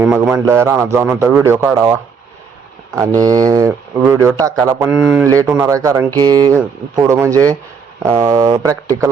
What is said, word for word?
मग म्हटलं रानात जाऊन होता व्हिडिओ काढावा आणि व्हिडिओ टाकायला पण लेट होणार आहे कारण की पुढं म्हणजे प्रॅक्टिकल